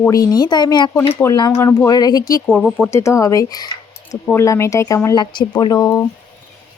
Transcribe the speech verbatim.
পরিনি, তাই আমি এখনই পরলাম, কারণ ভরে রেখে কি করব, পরতে তো হবেই। তো পরলাম, এটাই কেমন লাগছে বলো।